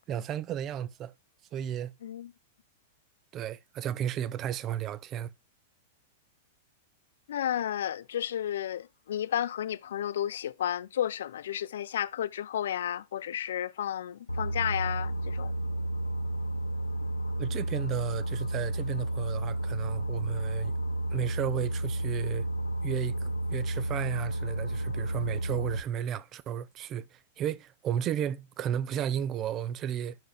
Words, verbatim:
两三个的样子，所以嗯，对，而且我平时也不太喜欢聊天。那就是你一般和你朋友都喜欢做什么？就是在下课之后呀，或者是放放假呀这种。呃这边的就是在这边的朋友的话，可能我们没事儿会出去约一个约吃饭呀之类的，就是比如说每周或者是每两周去，因为我们这边可能不像英国，我们这里